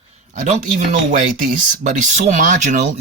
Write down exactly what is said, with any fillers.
I don't even know where it is, but it's so marginal.